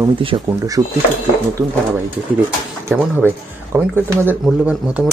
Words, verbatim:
অমিতিশা কুণ্ড সত্যি সত্যি নতুন ধারাবাহিকে ফিরে কেমন হবে কমেন্ট করে তোমাদের মূল্যবান মতামত